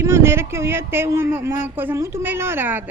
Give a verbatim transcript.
De maneira que eu ia ter uma, uma coisa muito melhorada.